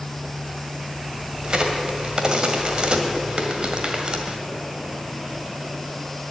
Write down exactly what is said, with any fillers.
(no speech)